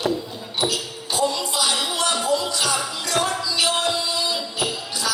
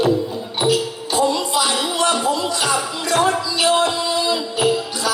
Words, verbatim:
ผมฝันว่าผมขับรถยนต์